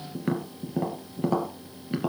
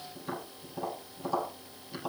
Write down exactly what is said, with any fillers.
(no speech)